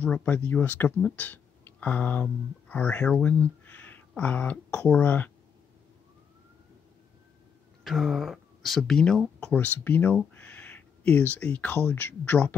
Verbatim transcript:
up by the U S government. Um, our heroine, uh, Cora uh, Sabino, Cora Sabino, is a college dropout.